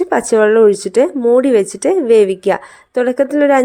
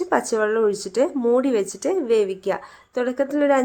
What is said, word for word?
പച്ചവെള്ളം ഒഴിച്ചിട്ട് മൂടി വെച്ചിട്ട് വേവിക്കുക. തുടക്കത്തിൽ ഒരു